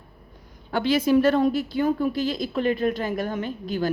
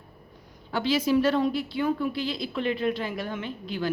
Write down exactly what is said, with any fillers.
अब ये सिमिलर होंगी क्यों? क्योंकि ये इक्विलेटरल ट्रायंगल हमें गिवन